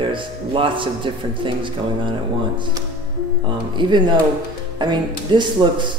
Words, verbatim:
There's lots of different things going on at once. Um, even though, I mean, this looks